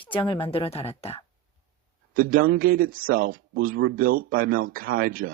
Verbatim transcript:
빗장을 만들어 달았다. The dung gate itself was rebuilt by Malchijah.